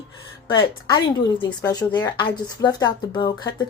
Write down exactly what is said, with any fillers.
But I didn't do anything special there. I just fluffed out the bow, cut the